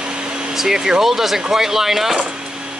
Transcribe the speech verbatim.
See if your hole doesn't quite line up.